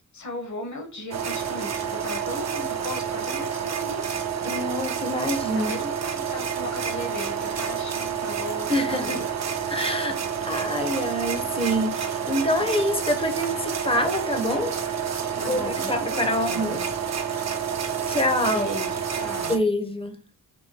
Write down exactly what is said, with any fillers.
Salvou meu dia, praticamente. Eu tava tão nervosa, Nossa, imagina. Ai, ai, sim. Então é isso, depois a gente se fala, tá bom? Vou começar a preparar o almoço. Tchau. Beijo.